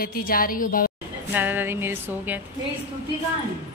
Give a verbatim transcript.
जा रही हूँ। दादा दादी मेरे सो गए थे। स्तुति कहाँ है?